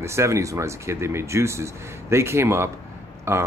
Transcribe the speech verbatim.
In the seventies, when I was a kid, they made juices. They came up.